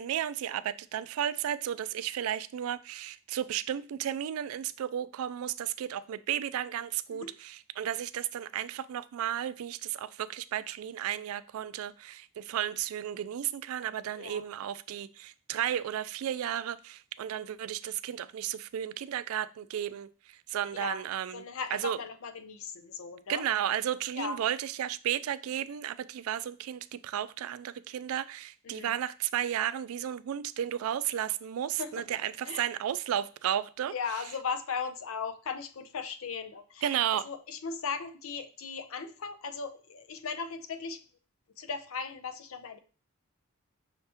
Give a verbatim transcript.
mehr und sie arbeitet dann Vollzeit, so dass ich vielleicht nur zu bestimmten Terminen ins Büro kommen muss. Das geht auch mit Baby dann ganz gut. Und dass ich das dann einfach nochmal, wie ich das auch wirklich bei Julien ein Jahr konnte, in vollen Zügen genießen kann, aber dann Ja. eben auf die drei oder vier Jahre. Und dann würde ich das Kind auch nicht so früh in den Kindergarten geben, sondern, Ja, ähm, sondern halt einfach also mal nochmal genießen, so, ne? genau, also Julien Ja. wollte ich ja später geben, aber die war so ein Kind, die brauchte andere Kinder. Die war Mhm. nach zwei Jahren wie so ein Hund, den du rauslassen musst, ne, der einfach seinen Auslauf brauchte. Ja, so war es bei uns auch. Kann ich gut verstehen. Genau. Also ich muss sagen, die, die Anfang, also ich meine auch jetzt wirklich zu der Frage hin, was ich noch meine